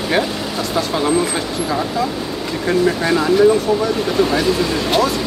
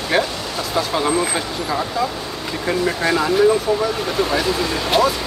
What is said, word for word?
erklärt, dass das versammlungsrechtlichen Charakter hat. Sie können mir keine Anmeldung vorweisen, bitte weisen Sie sich aus.